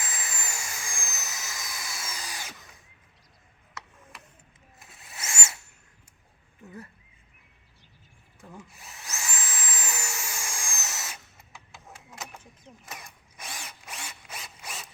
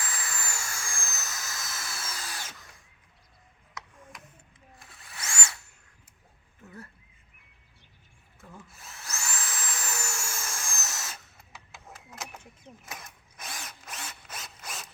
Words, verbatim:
Dur be. Tamam.